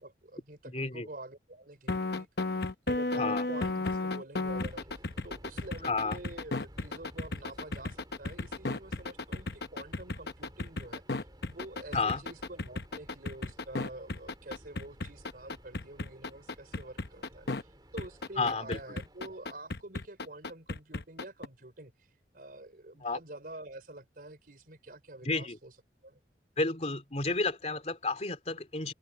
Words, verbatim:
Up अपनी जी, तकनीकों जी। को आगे बढ़ाने की। तो अगर मैं एक हाँ। पॉइंट इसमें बोलेंगे अगर हम, तो उस लेवल पे हाँ। चीज़ों को अब नापा जा सकता है। इसीलिए मैं समझता हूँ कि क्वांटम कंप्यूटिंग जो है, वो ऐसे हाँ। चीज़ को नापने के लिए उसका अ, कैसे वो चीज़ काम करती है, वो यूनिवर्स कैसे वर्क करता है, तो उसके हाँ, लिए हाँ, आया बिल्कुल। है। तो आपको भी क्या क्वांटम कंप्यूटिंग या कंप्यूटिंग अ, हाँ। बहुत ज़्यादा ऐसा लगता है कि इसमें क्या-क्या जी, विकास जी। हो सकता है? बिल्कुल, मुझे भी लगता है मतलब काफ़ी हद तक इन ची